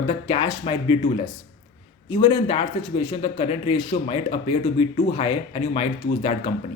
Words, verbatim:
the cash might be too less. Even in that situation, the current ratio might appear to be too high and you might choose that company.